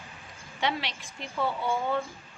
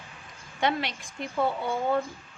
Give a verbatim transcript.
that makes people all